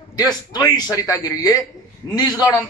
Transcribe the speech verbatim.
त्यस्तै सरिता गिरीले निजगढ